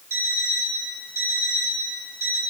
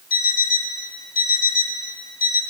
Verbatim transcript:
(no speech)